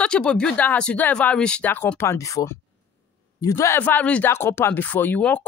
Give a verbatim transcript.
Untouchable build that house, you don't ever reach that compound before. You don't ever reach that compound before. You won't